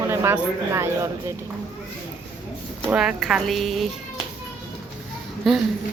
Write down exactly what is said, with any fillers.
মনে মাছ নাই অলরেডি পুরা খালি